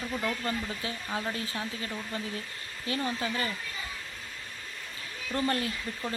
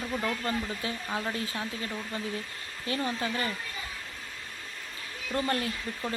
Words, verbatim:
ಅವ್ರಿಗೂ ಡೌಟ್ ಬಂದುಬಿಡುತ್ತೆ. ಆಲ್ರೆಡಿ ಶಾಂತಿಗೆ ಡೌಟ್ ಬಂದಿದೆ. ಏನು ಅಂತಂದರೆ ರೂಮಲ್ಲಿ ಬಿಟ್ಕೊಡಿ